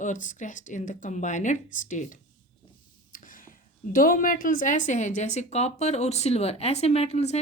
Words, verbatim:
Earth's crust in the combined state. दो metals ऐसे हैं जैसे कॉपर और सिल्वर, ऐसे मेटल्स हैं